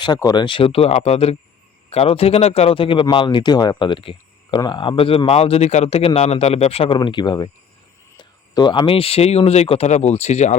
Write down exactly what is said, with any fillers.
ব্যবসা করেন সেহেতু আপনাদের কারো থেকে না কারো থেকে মাল নিতে হয় আপনাদেরকে, কারণ আপনি যদি মাল যদি কারো থেকে না নেন তাহলে ব্যবসা করবেন কিভাবে। তো আমি সেই অনুযায়ী কথাটা বলছি যে